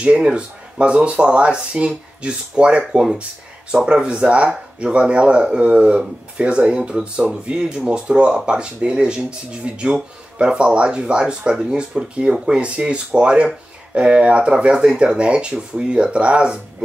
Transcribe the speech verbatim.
gêneros, mas vamos falar sim de Escória Comics. Só para avisar, Giovanella uh, fez aí a introdução do vídeo, mostrou a parte dele, a gente se dividiu para falar de vários quadrinhos, porque eu conheci a Escória é, através da internet, eu fui atrás,